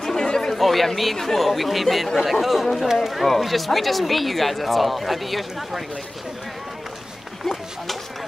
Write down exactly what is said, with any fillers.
Oh yeah, me and Cool, we came in, we're like, oh, no. oh. we just we just beat you guys, that's oh, all. Okay. I think you guys were running late today.